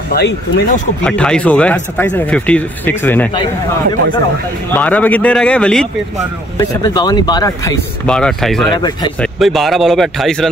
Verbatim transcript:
भाई तुम्हें ना उसको अट्ठाईस हो गए, फिफ्टी सिक्स विन है। बारह पे कितने रह गए वलीद? बावन, बारह अट्ठाईस, बारह अट्ठाईस भाई, बारह बॉलों पे अट्ठाईस रन